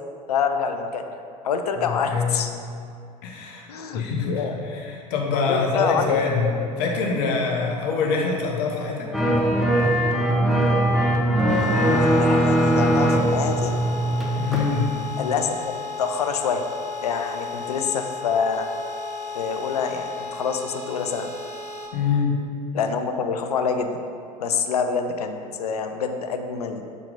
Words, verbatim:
تعال نرجع نتكلم. حاولت ارجع ما عرفتش. طب آه، لا هسألك عادي. سؤال. فاكر آه، أول رحلة طلعتها في حياتك؟ اول رحله طلعتها في حياتي للاسف متاخره شويه، يعني كنت لسه في في اولى، يعني خلاص وصلت اولى ثانوي، مم. لان هم كانوا بيخافوا عليا جدا. بس لا بجد كانت يعني بجد اجمل